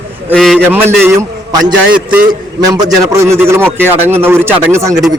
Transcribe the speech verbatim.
M L എയും panchayat member ജനപ്രതിനിധികളും ഒക്കെ അടങ്ങുന്ന ഒരു ചടങ്ങ് സംഘടിപ്പിക്കും.